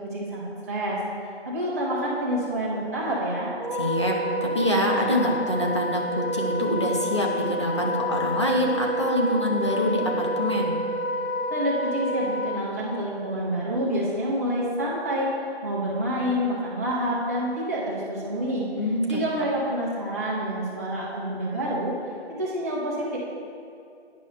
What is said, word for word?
kucing sangat stres, tapi utamakan penyesuaian bertahap ya. Sip, tapi ya ada nggak tanda-tanda kucing itu udah siap dikenalkan ke orang lain atau lingkungan baru di apartemen? Tanda kucing siap dikenalkan ke lingkungan baru biasanya mulai santai, mau bermain, makan lahap, dan tidak terus bersembunyi. Hmm, Jika cocok. mereka penasaran dengan suara atau benda baru, itu sinyal positif.